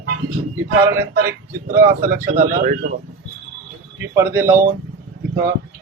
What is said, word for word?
इथं आल्यानंतर एक चित्र असं लक्षात आलं की पडदे लावून तिथं